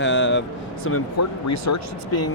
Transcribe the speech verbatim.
have some important research that's being